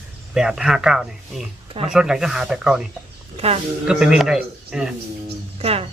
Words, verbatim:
แปดห้าเก้านี่นี่มันส่วนไหนก็หาแปดเก้านี่ค่ะก็ไปวิ่งได้เออค่ะ